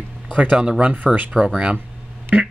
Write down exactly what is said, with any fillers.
clicked on the Run First program.